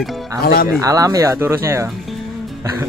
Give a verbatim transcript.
Alami. Alami ya turusnya ya.